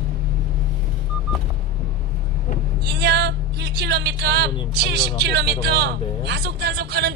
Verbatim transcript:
인역 일 킬로미터 앞 칠십 킬로미터 과속 단속하는